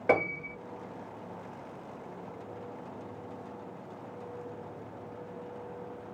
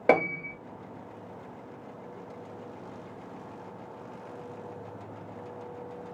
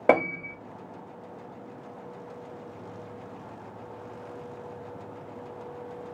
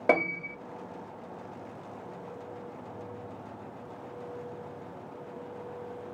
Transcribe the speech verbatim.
(no speech)